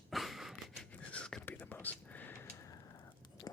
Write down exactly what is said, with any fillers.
This is going to be the most